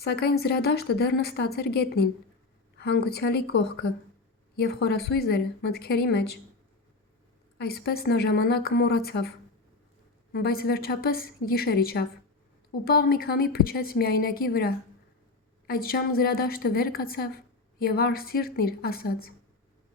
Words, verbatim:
Սակայն զրադաշտը դեռ նստած էր գետնին, հանգուցյալի կողքը, և խորասույզ էր մտքերի մեջ։ Այսպես նա ժամանակը մոռացավ, բայց վերջապես գիշեր իջավ, ու պաղ մի քամի փչեց միայնակի վրա։ Այդժամ զրադաշտը վեր կացավ և առ սիրտն իր ասաց.